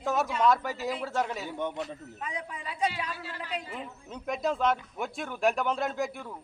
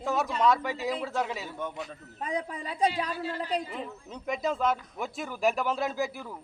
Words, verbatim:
ఇంతవరకు మార్పు అయితే ఏం కూడా జరగలేదు. మేము పెట్టాం సార్, వచ్చిర్రు దళిత బంధువులని పెట్టిర్రు.